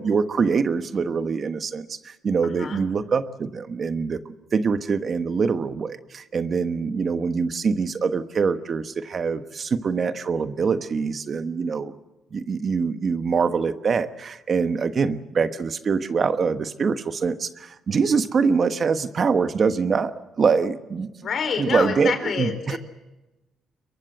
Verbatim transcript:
your creators, literally, in a sense, you know, that you Mhm. look up to them in the figurative and the literal way. And then, you know, when you see these other characters that have supernatural abilities, and, you know, you you, you marvel at that. And again, back to the spiritual, uh, the spiritual sense, Jesus pretty much has powers, does he not? Like, Right. No, like, exactly. It's it's